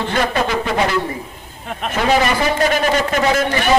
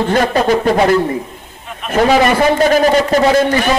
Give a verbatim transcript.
কিছু একটা করতে পারেননি, সোনার আসনটা কেন করতে পারেননি?